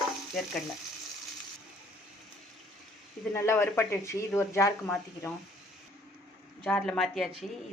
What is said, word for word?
வேர்க்கடலை. இது நல்லா வறுபட்டுடுச்சு. இது ஒரு ஜாருக்கு மாற்றிக்கிறோம். ஜாரில் மாற்றியாச்சு.